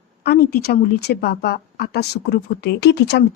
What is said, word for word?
आणि तिच्या मुलीचे बाबा आता सुखरूप होते. ती तिच्या